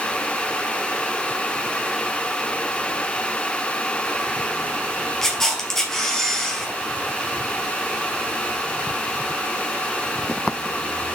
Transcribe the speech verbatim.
(no speech)